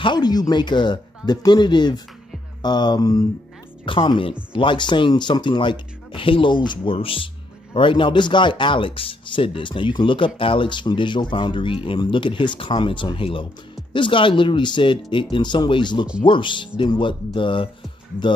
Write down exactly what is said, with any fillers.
How do you make a definitive um, comment, like saying something like Halo's worse? All right, now this guy Alex said this. Now you can look up Alex from Digital Foundry and look at his comments on Halo. This guy literally said it in some ways look worse than what the the